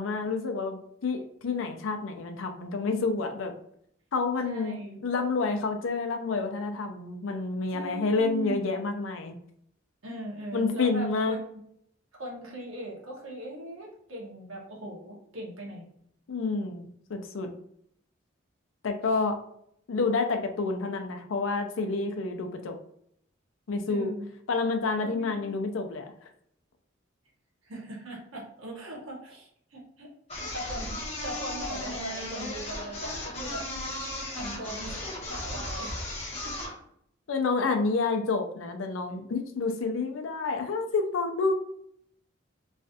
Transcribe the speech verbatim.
มารู้สึกว่าที่ที่ไหนชาติไหนมันทำมันก็ไม่สู้อะแบบเขามันร่ำรวย culture ร่ำรวยวัฒนธรรมมันมีอะไรให้เล่นเยอะแยะมากมายเออมันฟินมากคนครีเอทก็ครีเอทเก่งแบบโอ้โหเก่งไปไหนอืมสุดๆแต่ก็ดูได้แต่การ์ตูนเท่านั้นนะเพราะว่าซีรีส์คือดูประจบไม่สู้ปรมาจารย์ลัทธิมานยังดูไม่จบเลยอะแต่คนแต่คนของเราคนดูปรมาจารย์ก็คือแบบทำตัวมีสุขภาพเออน้องอ่านนิยายจบนะแต่น้องดูซีรีส์ไม่ได้ห้าสิบตอนดู